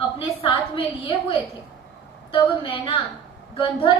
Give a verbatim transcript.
अपने साथ में लिए हुए थे। तब मैना गंधर्व